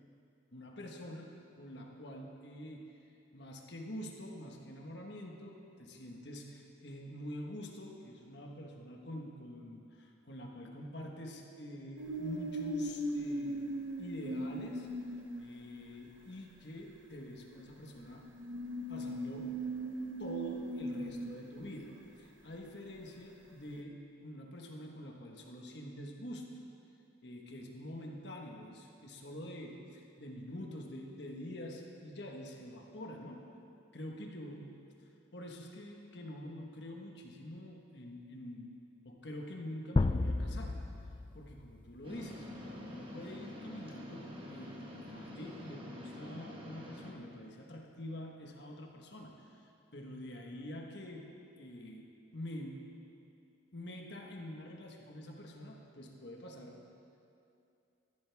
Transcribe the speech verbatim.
una persona con la cual eh, más que gusto, más que enamoramiento, te sientes eh, muy a gusto, que es una persona con, con, con la cual compartes eh, muchos eh, ideales eh, y que te ves con esa persona pasando todo el resto de tu vida, a diferencia de una persona con la cual solo sientes gusto, eh, que es momentáneo, es, es solo de, de minutos, de, de días y ya, y se evapora, ¿no? Creo que yo, por eso es que, que no, no creo muchísimo en, en, o creo que nunca me voy a casar, porque como tú lo dices, puede ir caminando, a ti le gusta una persona, le parece atractiva esa otra persona, pero de ahí a que eh, me meta en una relación con esa persona, pues puede pasar